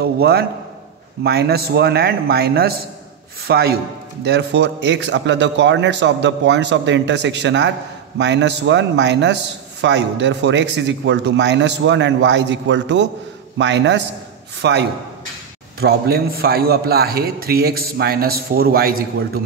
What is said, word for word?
So one minus one and minus five. Therefore x apply the coordinates of the points of the intersection are minus one minus five. Therefore x is equal to minus one and y is equal to minus five. Problem five आपला आहे three x minus four y is equal to